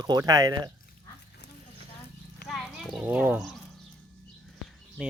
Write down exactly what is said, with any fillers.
โขทัยนะโอ้นี่